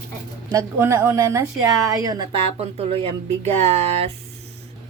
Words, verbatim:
Nag-una-una na siya. Ayun, natapon tuloy ang bigas.